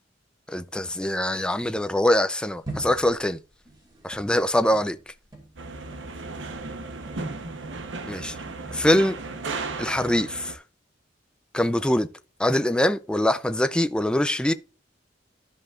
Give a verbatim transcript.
انت ز- يا يا عم ده من رواقي على السينما. هسألك سؤال تاني عشان ده هيبقى صعب قوي عليك. ماشي. فيلم الحريف كان بطولة عادل إمام ولا أحمد زكي ولا نور الشريف